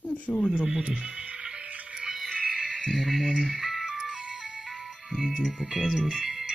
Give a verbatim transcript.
Ну все, вроде работает. Нормально. Видео показывает.